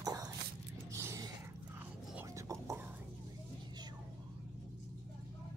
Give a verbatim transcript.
girl. Yeah, I want to go, girl.